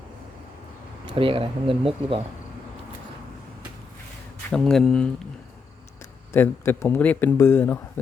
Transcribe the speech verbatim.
เขาเรียกอะไรน้ำเงินมุกหรือเปล่าน้ำเงินแต่แต่ผมก็เรียกเป็นเบอร์เนาะ